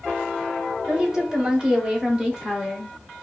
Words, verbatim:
Lily took the monkey away from Jake Tyler.